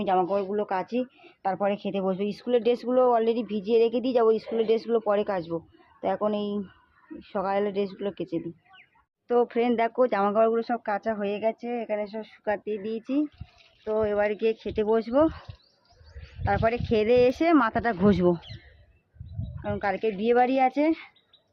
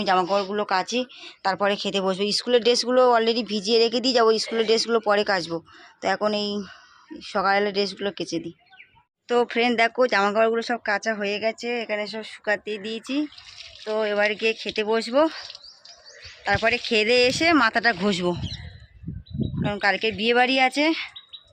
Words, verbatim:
জামা কাপড়গুলো কাচি, তারপরে খেতে বসবো। স্কুলের ড্রেসগুলো অলরেডি ভিজিয়ে রেখে দিয়ে যাবো, স্কুলের ড্রেসগুলো পরে কাচবো। তো এখন এই সকালে ড্রেসগুলো কেচে দিই। তো ফ্রেন্ড দেখো জামা কাপড়গুলো সব কাচা হয়ে গেছে, এখানে সব শুকাতে দিয়েছি। তো এবার গিয়ে খেতে বসবো, তারপরে খেয়ে এসে মাথাটা ঘষবো, কারণ কালকে বিয়ে বাড়ি আছে।